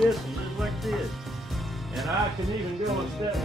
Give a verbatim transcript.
this one just like this. And I can even go a step